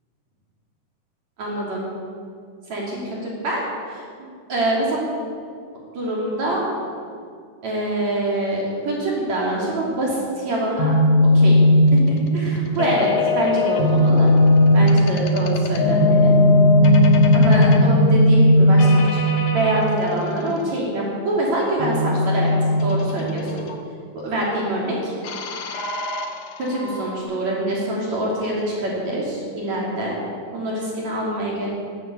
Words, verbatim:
Anladım. Senin için kötü. Ben, eee, mesela bu durumda, eee, kötü bir davranış ama basit yalana okay'im. Bu evet, bence de olmamalı. Bence de doğru söylenmeli. Ama yok dediğim gibi başka küçük beyaz yalanlara okay'im. Ya, bu mesela güven sarsar, evet, doğru söylüyorsun. Bu verdiğin örnek kötü bir sonuç doğurabilir. Sonuçta ortaya da çıkabilir ileride. Onun riskini almaya ge